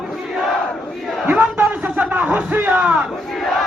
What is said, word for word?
হিমন্ত বিশ্ব শর্মা হুঁশিয়ার।